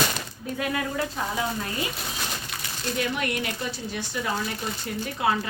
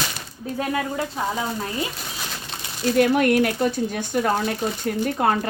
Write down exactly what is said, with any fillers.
Designer కూడా చాలా ఉన్నాయి. ఇదేమో ఈ నెక్ వచ్చింది, జస్ట్ రౌండ్ నెక్ వచ్చింది, కాంట్రాస్ట్